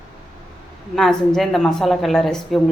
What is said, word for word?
நான் செஞ்ச இந்த மசாலா கடலை ரெசிபி உங்களுக்கு